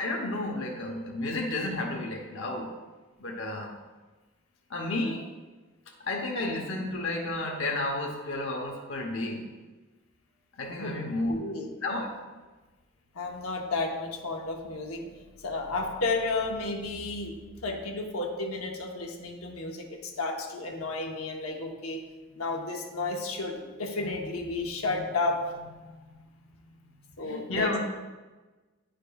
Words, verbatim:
I don't know, like uh, the music doesn't have to be like loud, but uh, uh, me, I think I listen to like uh, ten hours, twelve hours per day. I think maybe more. Okay. Now, I'm not that much fond of music. So after uh, maybe thirty to forty minutes of listening to music, it starts to annoy me. And like, okay, now this noise should definitely be shut up. So yeah, that's but